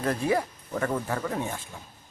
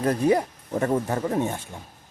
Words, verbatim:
গিয়ে ওটাকে উদ্ধার করে নিয়ে আসলাম।